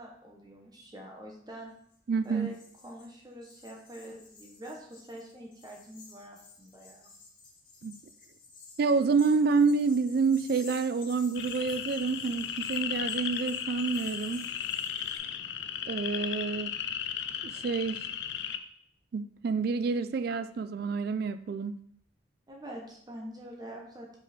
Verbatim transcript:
oluyormuş ya. O yüzden Hı hı. böyle konuşuruz, şey yaparız gibi. Biraz sosyalleşme ihtiyacımız var aslında ya. Ya o zaman ben bir bizim şeyler olan gruba yazarım. Hani kimsenin geldiğini de sanmıyorum. Ee, şey hani biri gelirse gelsin o zaman öyle mi yapalım? Evet, bence öyle yap zaten.